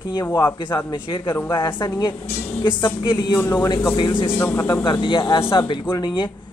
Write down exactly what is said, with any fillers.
है वो आपके साथ मैं शेयर करूंगा। ऐसा नहीं है कि सबके लिए उन लोगों ने कफील सिस्टम ख़त्म कर दिया, ऐसा बिल्कुल नहीं है।